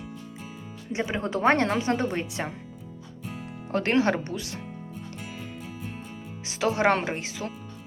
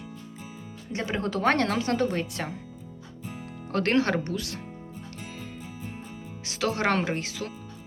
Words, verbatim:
Для приготування нам знадобиться один гарбуз, сто грам рису,